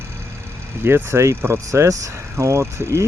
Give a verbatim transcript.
є цей процес. От, і